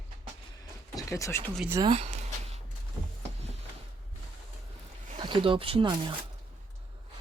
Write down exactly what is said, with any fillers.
Czekaj, coś tu widzę. Takie do obcinania.